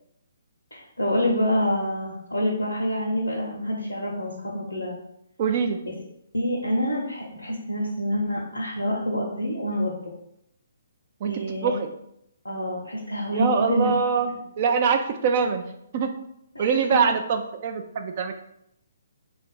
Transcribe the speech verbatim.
طب اقولك بقى اقولك بقى حاجة عني بقى محدش يعرفها واصحابنا كلها. قوليلي. يا ستي انا بح- بحس نفسي ان انا احلى وقت بقضيه وانا بطبخ. وانت إيه. بتطبخي؟ اه بحسها هواية يا كده. الله، لا انا عكسك تماما. قولي لي بقى عن الطبخ، ايه بتحبي تعملي؟